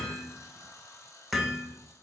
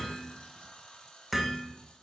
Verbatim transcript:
(no speech)